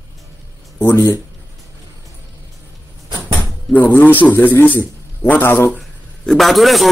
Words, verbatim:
ó ní mi ò bí ó ṣòwò jẹ́ sí lẹ́sìn one thousand ìgbà tó rẹ̀ sọ